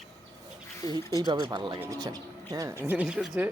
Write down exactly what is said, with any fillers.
এই এইভাবে ভালো লাগে বুঝছেন? হ্যাঁ, জিনিসটা হচ্ছে